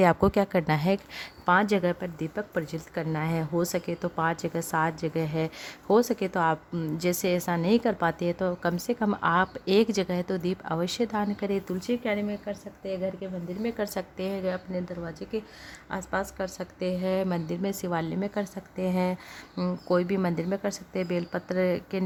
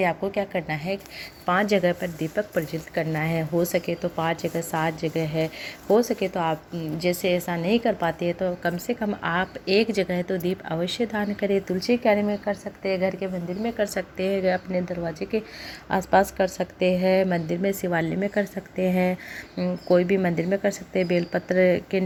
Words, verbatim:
आपको क्या करना है, पांच जगह पर दीपक प्रज्वलित करना है। हो सके तो पांच जगह, सात जगह है, हो सके तो आप जैसे ऐसा नहीं कर पाते हैं तो कम से कम आप एक जगह है तो दीप अवश्य दान करें। तुलसी क्यारी में कर सकते हैं, घर के मंदिर में कर सकते हैं, अपने दरवाजे के आसपास कर सकते हैं, मंदिर में शिवालय में कर सकते हैं, कोई भी मंदिर में कर सकते हैं। बेलपत्र के